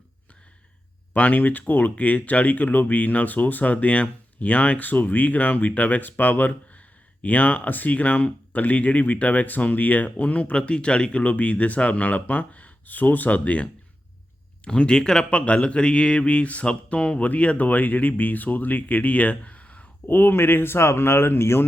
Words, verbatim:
ਪਾਣੀ ਵਿੱਚ ਘੋਲ ਕੇ ਚਾਲੀ ਕਿਲੋ ਬੀਜ ਨਾਲ ਸੋ ਸਕਦੇ ਹਾਂ, ਜਾਂ ਇੱਕ ਸੌ ਵੀਹ ਗ੍ਰਾਮ ਵੀਟਾਵੈਕਸ ਪਾਵਰ ਜਾਂ ਅੱਸੀ ਗ੍ਰਾਮ ਇਕੱਲੀ ਜਿਹੜੀ ਵੀਟਾਵੈਕਸ ਆਉਂਦੀ ਹੈ ਉਹਨੂੰ ਪ੍ਰਤੀ ਚਾਲੀ ਕਿਲੋ ਬੀਜ ਦੇ ਹਿਸਾਬ ਨਾਲ ਆਪਾਂ ਸੋ ਸਕਦੇ ਹਾਂ। ਹੁਣ ਜੇਕਰ ਆਪਾਂ ਗੱਲ ਕਰੀਏ ਵੀ ਸਭ ਤੋਂ ਵਧੀਆ ਦਵਾਈ ਜਿਹੜੀ ਬੀਜ ਸੋਧ ਲਈ ਕਿਹੜੀ ਹੈ, ਉਹ ਮੇਰੇ ਹਿਸਾਬ ਨਾਲ ਨਿਓ